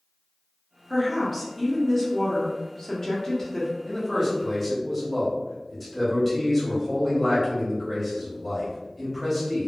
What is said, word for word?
Perhaps even this water, subjected to the In the first place, it was low. Its devotees were wholly lacking in the graces of life, in prestige.